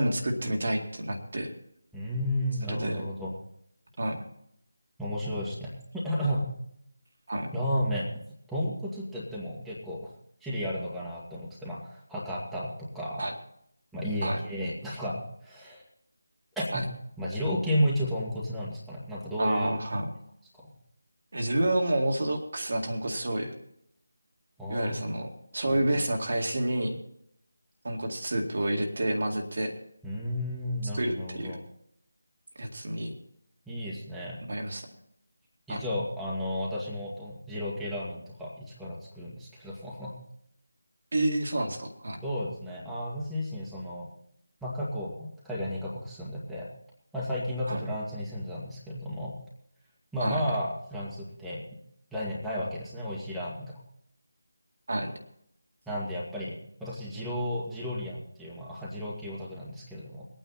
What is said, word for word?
作ってみたいってなって、うーん、なるほど、なるほど。は面白いですね。い、はい。ラーメン。豚骨って言っても結構種類あるのかなと思ってて、まあ、博多とか、はい。まあ、家はい。系とか、はい。まあ、二郎系も一応豚骨なんですかね。なんかどういうああ、感じはなんですか？い。え自分はもうオーソドックスな豚骨醤油。あいわゆるそあの、ー、醤はいはい。油ベースの返しに、豚骨スープを入れて混ぜてうーん、なる作ほど、なるるっていうほど。やつにいいですね。なりましたね。実はは、あの、私もと二郎系ラーメンとか一から作るんですけれども。い。ええー、そうなんですか。はい。そうですね。あ、私自身、その、まあ、過去、海外にカ国住んでて、まあ、最近だとフはい。ランスに住んでたんですけれども、まあまはい。あ、フランスって来年ないわけですね、美味しいラーメンが。はい。なんで、やっぱり、私、ジロー、ジロリアンっていう、まあ、二郎系オタクなんですけれども、